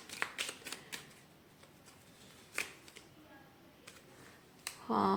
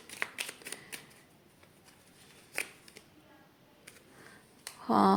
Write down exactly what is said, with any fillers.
हाँ